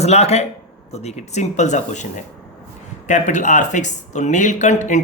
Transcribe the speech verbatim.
लाख है, तो देखिए सिंपल सा क्वेश्चन है। कैपिटल आर फिक्स, तो नीलकंठ